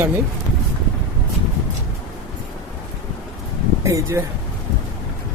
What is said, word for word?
আমি এই যে